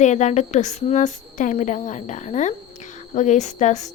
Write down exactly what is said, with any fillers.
ഏതാണ്ട് ക്രിസ്മസ് ടൈമിലെങ്ങാണ്ടാണ്. അപ്പോൾ ഗൈസ് ദാ